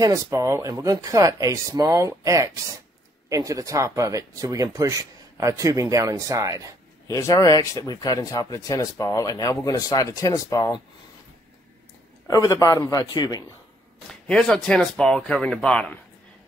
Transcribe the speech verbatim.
tennis ball, and we're going to cut a small X into the top of it so we can push uh, tubing down inside. Here's our X that we've cut on top of the tennis ball, and now we're going to slide the tennis ball over the bottom of our tubing. Here's our tennis ball covering the bottom.